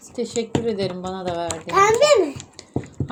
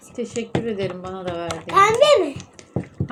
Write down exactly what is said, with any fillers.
Teşekkür ederim bana da verdiğin. Pembe mi?